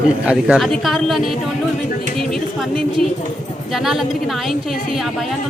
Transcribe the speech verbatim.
అధికారులు అనేటోళ్ళు దీని మీద స్పందించి జనాలందరికీ న్యాయం చేసి ఆ భయాందోళన